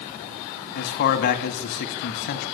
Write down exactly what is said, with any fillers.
as far back as the sixteenth century.